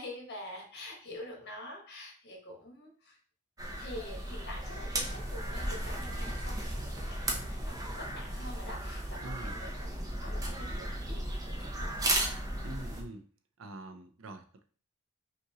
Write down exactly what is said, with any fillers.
và hiểu được nó thì cũng thì hiện tại chị thấy tiếp tục nó được các bạn không có nặng hơn đâu và không hiểu được. Ừm, ừm. Ờ, rồi.